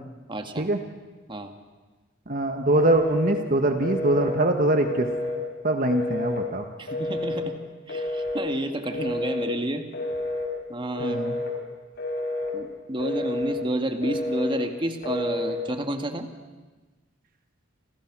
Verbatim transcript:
अच्छा। ठीक है। हाँ। दो हजार उन्नीस, दो हजार बीस, दो हजार अठारह, दो हजार इक्कीस, सब लाइन से हैं, अब बताओ। ये तो कठिन हो गया मेरे लिए। हाँ। हम्म, दो हजार उन्नीस, दो हजार बीस, दो हजार इक्कीस और चौथा कौन सा था?